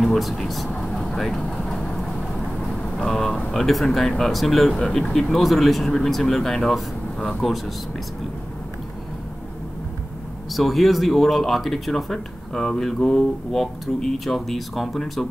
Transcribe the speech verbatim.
universities, right? Uh, a different kind, uh, similar. Uh, it it knows the relationship between similar kind of uh, courses, basically. So here's the overall architecture of it. Uh, we'll go walk through each of these components. So